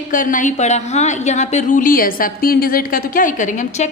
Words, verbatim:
करना ही पड़ा। हाँ यहाँ पे रूल ही ऐसा, तीन डिजिट का तो क्या ही करेंगे हम, चेक